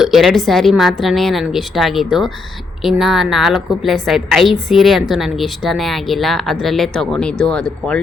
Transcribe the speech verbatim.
ಎರಡು ಸ್ಯಾರಿ ಮಾತ್ರನೇ ನನಗೆ ಇಷ್ಟ ಆಗಿದ್ದು, ಇನ್ನು ನಾಲ್ಕು ಪ್ಲಸ್ ಐದು ಐದು ಸೀರೆ ಅಂತೂ ನನಗೆ ಇಷ್ಟನೇ ಆಗಿಲ್ಲ. ಅದರಲ್ಲೇ ತೊಗೊಂಡಿದ್ದು. ಅದು ಕ್ವಾಲಿಟಿ